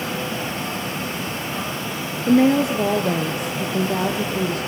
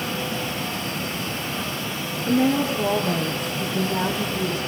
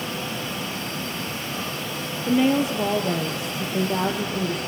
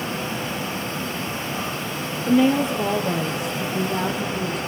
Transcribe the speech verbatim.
The males of all ranks have been vowed to feed as